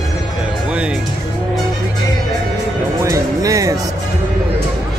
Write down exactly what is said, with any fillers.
That wing. That wing nasty.